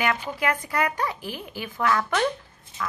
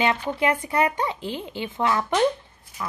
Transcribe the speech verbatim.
आपको क्या सिखाया था? ए ए फॉर एप्पल,